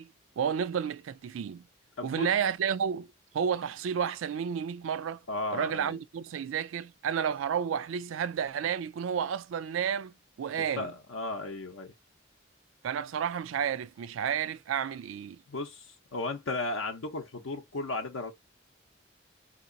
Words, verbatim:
ونفضل متكتفين، طب وفي النهايه هتلاقي هو هو تحصيله احسن مني مية مره. آه. الراجل عنده فرصه يذاكر، انا لو هروح لسه هبدا انام يكون هو اصلا نام وقام. اه ايوه ايوه. فانا بصراحه مش عارف مش عارف اعمل ايه. بص، هو انت عندكم الحضور كله عليه درجه؟